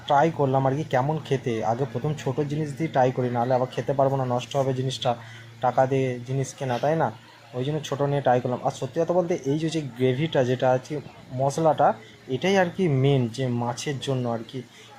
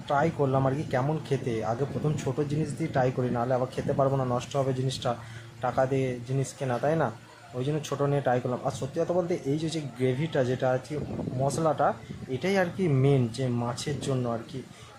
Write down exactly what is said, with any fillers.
Try করলাম আর কি কেমন খেতে। আগে প্রথম ছোটো জিনিস দিয়ে ট্রাই করি, নাহলে আবার খেতে পারবো না, নষ্ট হবে জিনিসটা, টাকা দিয়ে জিনিস কেনা, তাই না? ওই জন্য ছোটো নিয়ে ট্রাই করলাম। আর সত্যি কথা বলতে এই যে গ্রেভিটা যেটা আর কি মশলাটা, এটাই আর কি মেন যে মাছের জন্য আর কি